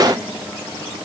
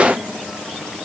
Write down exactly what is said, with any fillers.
(no speech)